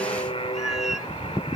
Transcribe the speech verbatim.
(no speech)